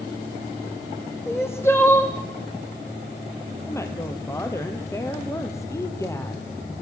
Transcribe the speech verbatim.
Please don't. I might go farther and bear worse. You got.